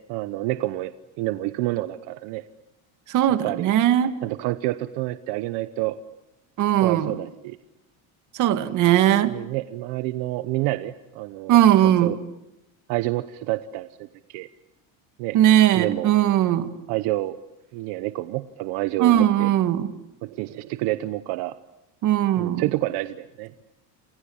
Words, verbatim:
あの猫も犬も行くものだからね。そうだね。ちゃんと環境を整えてあげないとかわいそうだし。うん、そうだね。ね、周りのみんなで、あの、うんうん、愛情を持って育てたらそれだけ、ね、ね犬も愛情を、犬や猫も多分愛情を持って、こっちに接してくれると思うから、うん、そういうとこは大事だよね。